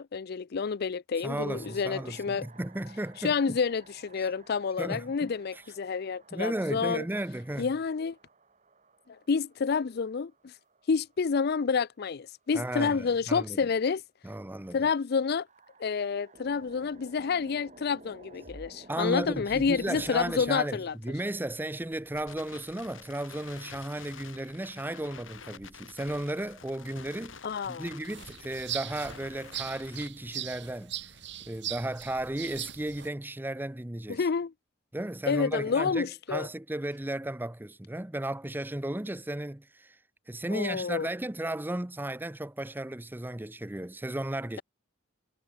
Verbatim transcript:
Öncelikle onu belirteyim. Sağ Bunun olasın, sağ üzerine olasın. düşünme, şu an üzerine düşünüyorum tam olarak. Ne demek bize her yer Ne demek? Ne, Trabzon? nerede? Ha. Yani biz Trabzon'u hiçbir zaman bırakmayız. Biz Ha, Trabzon'u çok anladım. severiz. Tamam, anladım. Trabzon'u e, Trabzon'a bize her yer Trabzon gibi gelir. Anladın Anladım. mı? Her yer Güzel, bize şahane, Trabzon'u şahane. hatırlatır. Rümeysa, sen şimdi Trabzonlusun ama Trabzon'un şahane günlerine şahit olmadın tabii ki. Sen onları, o günleri bizim Aa, gibi e, daha böyle tarihi kişilerden, e, daha tarihi eskiye giden kişilerden dinleyeceksin. Değil mi? Sen evet onları ama ne ancak olmuştu? ansiklopedilerden bakıyorsundur. Ha? Ben altmış yaşında olunca senin e, senin Oo. yaşlardayken Trabzon sahiden çok başarılı bir sezon geçiriyor. Sezonlar